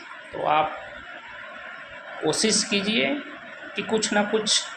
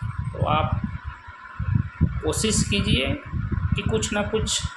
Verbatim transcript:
तो आप कोशिश कीजिए कि कुछ ना कुछ